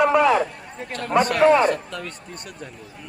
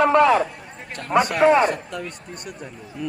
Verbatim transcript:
Number मस्कर सत्तावीस तीसच झाले.